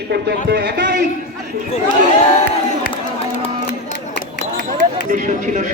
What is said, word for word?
পর্যন্ত একাই উদ্দেশ্য ছিল